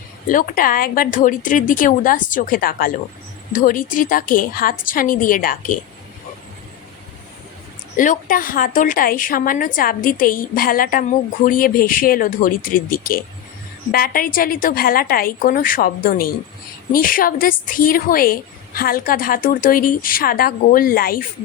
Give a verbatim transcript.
লোকটা একবার ধরিত্রীর দিকে উদাস চোখে তাকালো। ধরিত্রী তাকে হাতছানি দিয়ে ডাকে। লোকটা হাতলটায় সামান্য চাপ দিতেই ভেলাটা মুখ ঘুরিয়ে ভেসে এলো ধরিত্রীর দিকে। ব্যাটারি চালিত ভেলাটায় কোনো শব্দ নেই। নিঃশব্দে স্থির হয়ে হালকা ধাতুর তৈরি সাদা গোল লাইফ